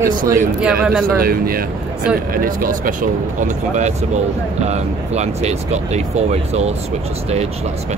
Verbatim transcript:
The saloon, yeah, yeah, I remember. The saloon, yeah. So, and, and it's got a special, on the convertible um, Volante, it's got the four-way exhaust, which is stage, that's special.